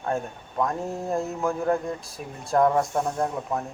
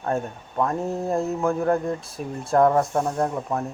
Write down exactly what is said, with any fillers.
आयदा पानी आई मजुरा gate civil चार रास्ता ना जागला पानी